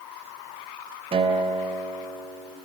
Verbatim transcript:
(no speech)